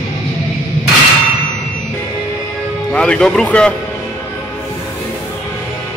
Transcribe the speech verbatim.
Nádych do brucha.